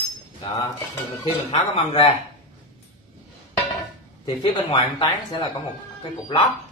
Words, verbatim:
Đó, thì khi mình tháo cái mâm ra thì phía bên ngoài mâm tán sẽ là có một cái cục lót